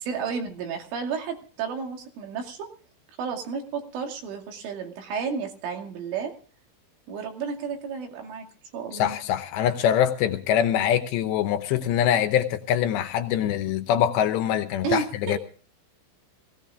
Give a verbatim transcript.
كتير قوي بالدماغ. فالواحد طالما واثق من نفسه خلاص ما يتوترش ويخش الامتحان يستعين بالله، وربنا كده كده هيبقى معاك ان شاء الله. صح صح، انا اتشرفت بالكلام معاكي ومبسوط ان انا قدرت اتكلم مع حد من الطبقة اللي هم اللي كانوا تحت اللي